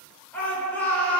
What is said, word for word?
(no speech)